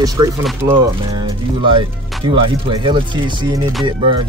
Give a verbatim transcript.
It's straight from the plug, man. He was like, he was like, he put hella T H C in it, bit, bro.